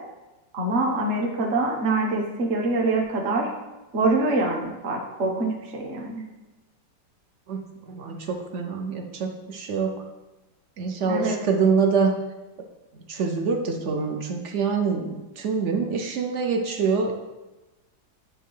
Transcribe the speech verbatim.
Ama Amerika'da neredeyse yarı yarıya kadar varıyor yani fark. Korkunç bir şey yani. Aman çok fena. Yapacak bir şey yok. İnşallah evet. Şu kadınla da çözülür de sorun. Çünkü yani tüm gün işinde geçiyor.